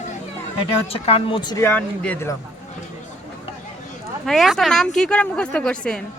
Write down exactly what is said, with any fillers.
এটা হচ্ছে কান মুচড়িয়া দিয়ে দিলাম। ভাইয়া তো নাম কি করে মুখস্থ করছেন?